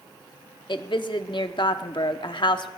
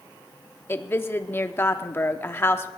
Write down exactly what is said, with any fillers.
It visited near Gothenburg a house